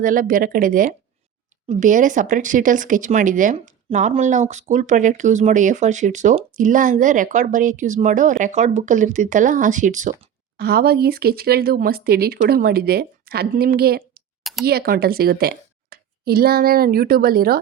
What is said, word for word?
ಅದೆಲ್ಲ ಬೇರೆ ಕಡೆ ಇದೆ. ಬೇರೆ ಸಪ್ರೇಟ್ ಶೀಟಲ್ಲಿ ಸ್ಕೆಚ್ ಮಾಡಿದೆ. ನಾರ್ಮಲ್ ನಾವು ಸ್ಕೂಲ್ ಪ್ರಾಜೆಕ್ಟ್ ಯೂಸ್ ಮಾಡೋ ಎ ಫೋರ್ ಶೀಟ್ಸು, ಇಲ್ಲ ಅಂದರೆ ರೆಕಾರ್ಡ್ ಬರೆಯೋಕ್ಕೆ ಯೂಸ್ ಮಾಡೋ ರೆಕಾರ್ಡ್ ಬುಕ್ಕಲ್ಲಿ ಇರ್ತಿತ್ತಲ್ಲ ಆ ಶೀಟ್ಸು. ಆವಾಗ ಈ ಸ್ಕೆಚ್ಗಳದ್ದು ಮಸ್ತ್ ಎಡಿಟ್ ಕೂಡ ಮಾಡಿದೆ. ಅದು ನಿಮಗೆ ಈ ಅಕೌಂಟಲ್ಲಿ ಸಿಗುತ್ತೆ. ಇಲ್ಲ ಅಂದರೆ ನಾನು ಯೂಟ್ಯೂಬಲ್ಲಿರೋ